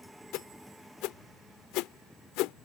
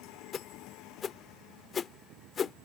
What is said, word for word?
(no speech)